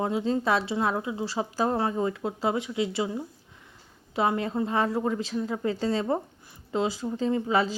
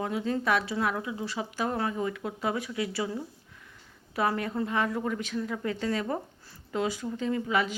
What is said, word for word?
বন্ধ দিন, তার জন্য আরও তো দু সপ্তাহ আমাকে ওয়েট করতে হবে ছুটির জন্য। তো আমি এখন ভালো করে বিছানাটা পেতে নেব। তো ওর সাথে আমি ব্লাউজ